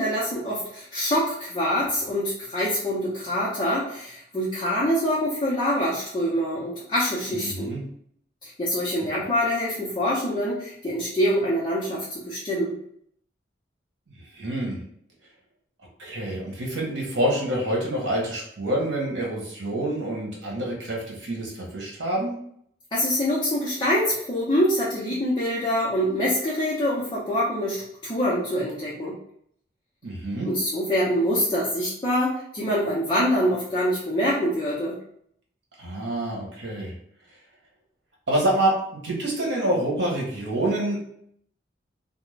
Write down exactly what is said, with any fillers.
hinterlassen oft Schockquarz und kreisrunde Krater. Vulkane sorgen für Lavaströme und Ascheschichten. Mhm. Ja, solche Merkmale helfen Forschenden, die Entstehung einer Landschaft zu bestimmen. Mhm. Okay, und wie finden die Forschende heute noch alte Spuren, wenn Erosion und andere Kräfte vieles verwischt haben? Also sie nutzen Gesteinsproben, Satellitenbilder und Messgeräte, um verborgene Strukturen zu entdecken. Und Mhm. so werden Muster sichtbar, die man beim Wandern oft gar nicht bemerken würde. Ah, okay. Aber sag mal, gibt es denn in Europa Regionen,